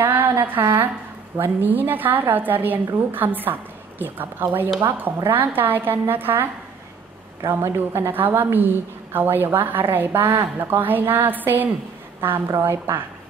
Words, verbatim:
เก้านะคะวันนี้นะคะเราจะเรียนรู้คำศัพท์เกี่ยวกับอวัยวะของร่างกายกันนะคะเรามาดูกันนะคะว่ามีอวัยวะอะไรบ้างแล้วก็ให้ลากเส้นตามรอยปะ